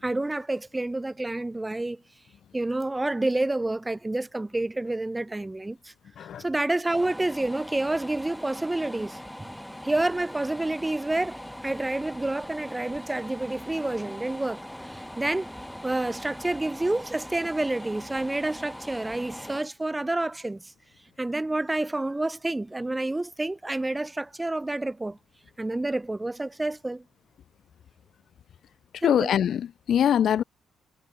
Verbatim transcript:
I don't have to explain to the client why, you know, or delay the work. I can just complete it within the timelines. So that is how it is, you know, chaos gives you possibilities. Here, my possibilities were I tried with Grok and I tried with ChatGPT free version, didn't work. Then uh, structure gives you sustainability. So I made a structure. I searched for other options. And then what I found was Think. And when I used Think, I made a structure of that report. And then the report was successful. True, Simple. and yeah, that